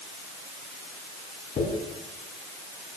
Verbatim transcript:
(no speech)